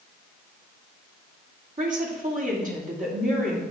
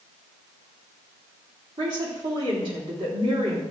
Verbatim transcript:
Rees had fully intended that Miriam